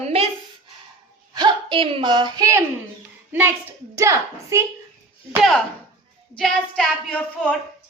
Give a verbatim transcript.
miss, him, him. Next, d. See, d. Just tap your foot